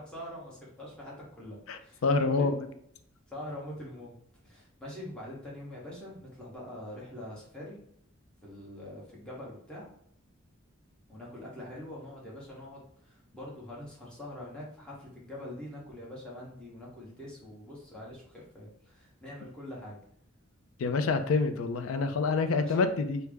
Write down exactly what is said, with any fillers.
سهرة ما سهرتهاش في حياتك كلها. سهر ماشي. موت. سهرة موت الموت. ماشي. وبعدين تاني يوم يا باشا نطلع بقى رحلة سفاري في ال- في الجبل وبتاع، وناكل أكلة حلوة، ونقعد يا باشا نقعد برضه هنسهر سهرة هناك في حفلة الجبل دي، ناكل يا باشا مندي وناكل تيس وبص معلش وخفة، نعمل كل حاجة. يا باشا اعتمد والله، انا خلاص انا اعتمدت دي.